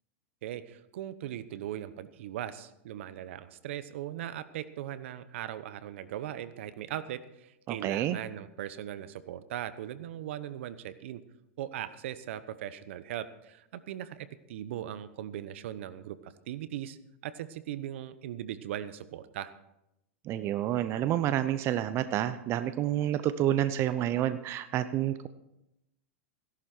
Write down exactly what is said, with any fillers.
Okay, kung tuloy-tuloy ang pag-iwas, lumalala ang stress o naapektuhan ng araw-araw na gawain kahit may outlet, kailangan Okay. ng personal na suporta tulad ng one-on-one check-in o access sa professional help. Ang pinaka-epektibo ang kombinasyon ng group activities at sensitibong individual na suporta. Ayun. Alam mo maraming salamat, ah. Dami kong natutunan sa'yo ngayon at